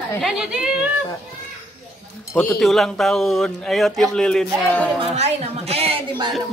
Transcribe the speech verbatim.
Can you do? Foto ulang tahun. Ayo tiup lilinnya. Eh, di mana? Eh, di mana?